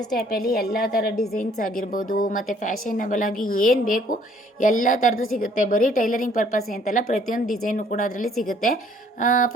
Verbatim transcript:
ಸ್ಟೈಪಲ್ಲಿ ಎಲ್ಲ ಥರ ಡಿಸೈನ್ಸ್ ಆಗಿರ್ಬೋದು ಮತ್ತು ಫ್ಯಾಷನಬಲ್ ಆಗಿ ಏನು ಬೇಕು ಎಲ್ಲ ಥರದ್ದು ಸಿಗುತ್ತೆ. ಬರೀ ಟೈಲರಿಂಗ್ ಪರ್ಪಸ್ ಅಂತಲ್ಲ, ಪ್ರತಿಯೊಂದು ಡಿಸೈನು ಕೂಡ ಅದರಲ್ಲಿ ಸಿಗುತ್ತೆ.